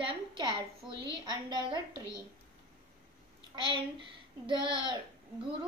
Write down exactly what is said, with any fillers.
them carefully under the tree. And the Guru